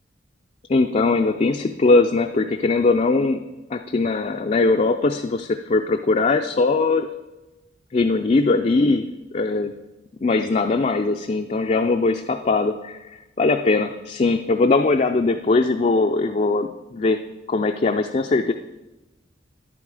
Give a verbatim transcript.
Então, ainda tem esse plus, né? Porque querendo ou não, aqui na, na Europa, se você for procurar, é só Reino Unido ali, é, mas nada mais, assim. Então já é uma boa escapada. Vale a pena. Sim, eu vou dar uma olhada depois e vou, e vou ver como é que é, mas tenho certeza.